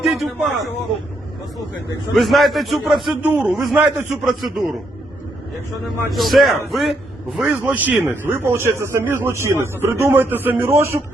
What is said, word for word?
Йдіть у парк. Послухайте, якщо ви знаєте цю процедуру, ви знаєте цю процедуру. Якщо нема чого... Все, ви, ви злочинець, ви, виходить, самі злочинець. Придумаєте самі розшук.